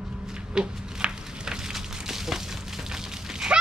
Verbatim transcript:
Oh.